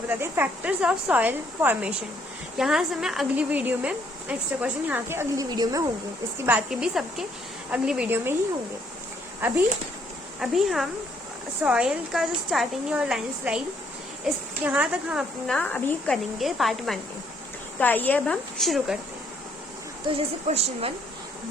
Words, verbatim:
बताते हैं factors of soil formation. यहाँ से मैं अगली वीडियो में एक्स्ट्रा क्वेश्चन यहाँ के अगली वीडियो में होंगे, इसके बाद के भी सबके अगली वीडियो में ही होंगे। अभी अभी हम सॉइल का जो स्टार्टिंग है और लैंडस्लाइड, इस यहाँ तक हम अपना अभी करेंगे पार्ट वन में। तो आइए अब हम शुरू करते हैं। तो जैसे क्वेश्चन वन,